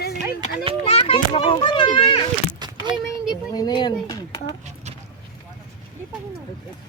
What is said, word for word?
Ay, ano yung lakay mo? Ay, may hindi pa. May na yan. Hindi pa rin.